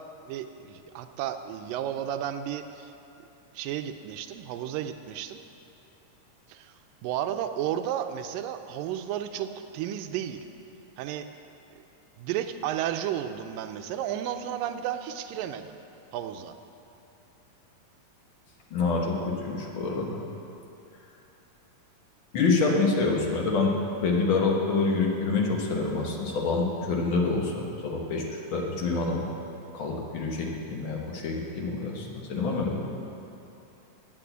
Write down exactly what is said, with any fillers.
Ve hatta Yalova'da ben bir şeye gitmiştim, havuza gitmiştim. Bu arada orada mesela havuzları çok temiz değil. Hani direkt alerji oldum ben mesela. Ondan sonra ben bir daha hiç giremedim havuza. Aa, çok kötüymüş bu arada. Yürüyüş yapmayı seviyorum Sümeyye'de. Ben belli bir aralıkta böyle yürüyüp yürümeyi çok severim aslında. Sabahın köründe de olsa, sabah beş buçukta hiç uyumadan kalkıp yürüyüşe gittiğim veya koşuya gittiğim oluyor aslında. Senin var mı öyle?